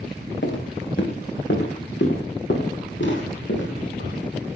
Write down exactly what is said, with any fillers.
(no speech)